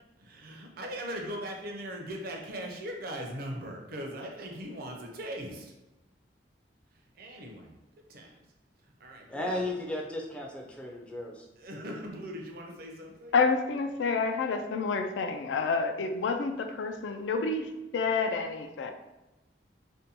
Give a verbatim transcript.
I think I better go back in there and get that cashier guy's number, because I think he wants a taste. Anyway, good times. All right. And you can get discounts at Trader Joe's. Blue, did you want to say something? I was going to say I had a similar thing. Uh, it wasn't the person, nobody said anything.